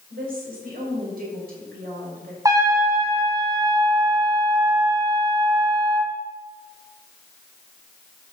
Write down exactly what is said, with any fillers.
This is the only dignity beyond this.